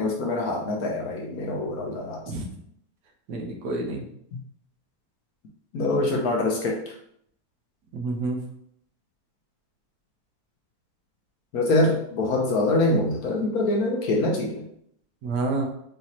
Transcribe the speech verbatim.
उसमें मेरा हाथ ना है भाई, मेरा वो बुरा हो जाना। नहीं नहीं कोई नहीं। No, we should not risk it. हम्म वैसे यार बहुत ज्यादा टाइम हो गया था, इनका कहना है खेलना चाहिए। हाँ